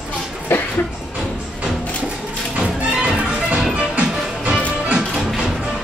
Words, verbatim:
(no speech)